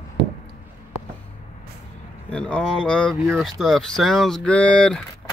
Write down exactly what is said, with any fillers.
and all of your stuff. Sounds good.